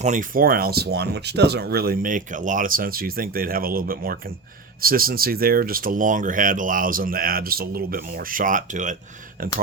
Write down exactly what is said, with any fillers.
twenty-four ounce one, which doesn't really make a lot of sense. You think they'd have a little bit more consistency there. Just a longer head allows them to add just a little bit more shot to it, and